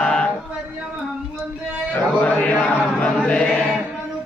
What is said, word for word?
रघुवर्यमहं वन्दे